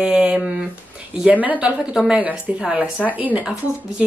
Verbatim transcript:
Ε, για μένα το Α και το Ω στη θάλασσα είναι, αφού βγει